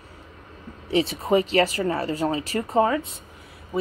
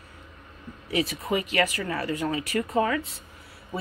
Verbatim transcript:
It's a quick yes or no. There's only two cards.